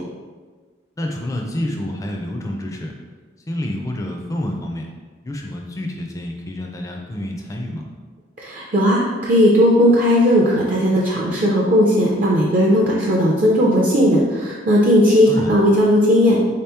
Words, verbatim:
那除了技术还有流程支持，心理或者氛围方面，有什么具体的建议可以让大家更愿意参与吗？有啊，可以多公开认可大家的尝试和贡献，让每个人都感受到尊重和信任。那定期小范围交流经验，